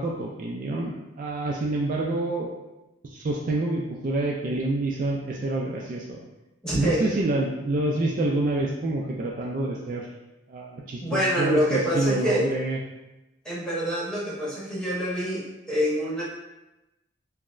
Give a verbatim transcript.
bajo tu opinión. Ah, sin embargo, sostengo mi postura de que Liam Neeson es cero gracioso. No sé Sí. si la- lo has visto alguna vez como que tratando de ser ah, chistoso, Bueno, no lo que sé si pasa es lo que, logre. en verdad, lo que pasa es que yo lo vi en una